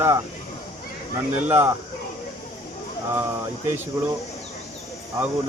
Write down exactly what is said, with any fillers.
ನನ್ನೆಲ್ಲ ಹಿತೈಷಿಗಳು ಹಾಗೂ